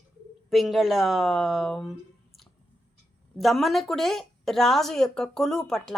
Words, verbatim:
పింగళ దమనకుడే రాజు యొక్క కొలువు పట్ల